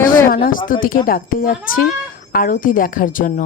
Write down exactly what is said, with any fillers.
স্তুতিকে ডাকতে যাচ্ছি আরতি দেখার জন্য।